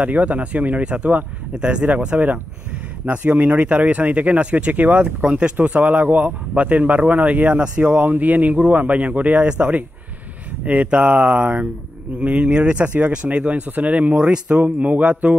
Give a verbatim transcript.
eta nazio minorizatua, eta ez dira gauza bera. Nazio minoritarioa izan daiteke, nazio txiki bat, kontestu zabalago baten barruan alegia nazio handien inguruan, baina gurea ez da hori. Eta minorizazioak esan nahi duen zuzen ere murriztu, mugatu,